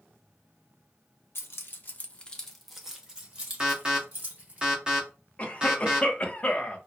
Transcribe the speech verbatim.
(no speech)